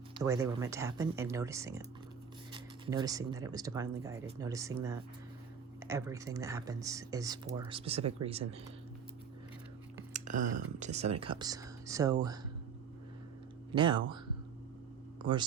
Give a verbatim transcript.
the way they were meant to happen, and noticing it. Noticing that it was divinely guided. Noticing that everything that happens is for a specific reason. Um, to Seven of Cups. So now we're